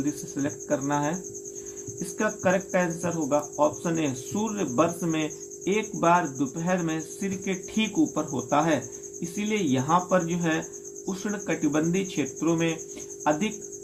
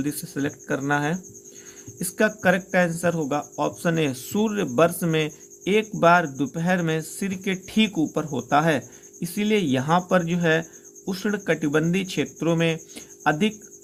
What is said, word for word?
जल्दी से सिलेक्ट करना है। इसका करेक्ट आंसर होगा ऑप्शन ए, सूर्य वर्ष में एक बार दोपहर में सिर के ठीक ऊपर होता है, इसीलिए यहाँ पर जो है उष्णकटिबंधीय क्षेत्रों में अधिक